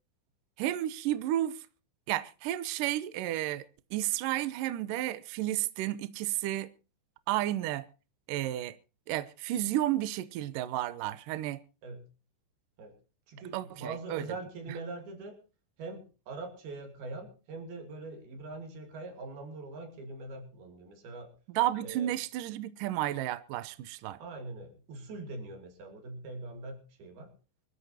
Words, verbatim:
Hem Hebrew, yani hem şey e, İsrail hem de Filistin ikisi aynı e, yani füzyon bir şekilde varlar. Hani Evet. Evet. Çünkü okey bazı öyle. özel kelimelerde de hem Arapçaya kayan hem de böyle İbranice'ye kayan anlamlar olan kelimeler kullanılıyor. Mesela Daha e, bütünleştirici bir temayla yaklaşmışlar. aynen öyle. Usul deniyor mesela. Burada bir peygamber şey var.